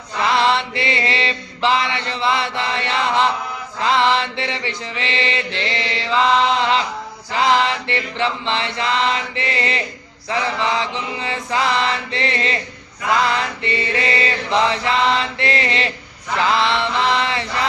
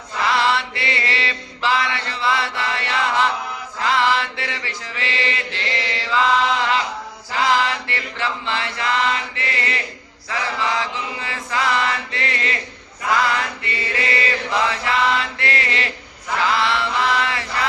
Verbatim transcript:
शान्तिः वानस्पतयः शान्तिर्विश्वे देवाः शान्ति ब्रह्म शान्तिः सर्वगुण शान्तिः शान्तिरेव शान्तिः